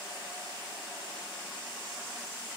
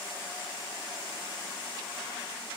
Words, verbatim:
(no speech)